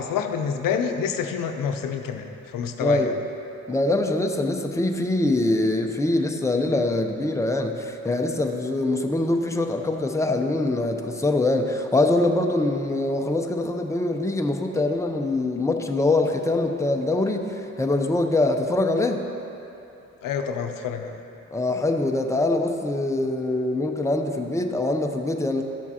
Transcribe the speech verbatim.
صلاح بالنسبه لي لسه في موسمين كمان في مستواه. لا لا مش لسه لسه في في في لسه ليله كبيره يعني يعني لسه في الموسمين دول في شويه ارقام قياسيه حلوين هيتكسروا يعني. وعايز اقول لك برضو ان خلاص كده خد البريمير ليج، المفروض تقريبا الماتش اللي هو الختام بتاع الدوري هيبقى الاسبوع الجاي، هتتفرج عليه؟ ايوه طبعا هتفرج عليه. اه حلو ده، تعالى بص ممكن عندي في البيت او عندك في البيت يعني